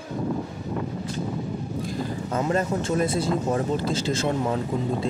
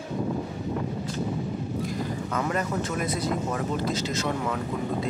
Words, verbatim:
আমরা এখন চলে এসেছি পরবর্তী স্টেশন মানকুণ্ডুতে।